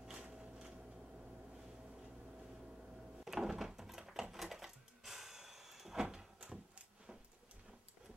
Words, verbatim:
(no speech)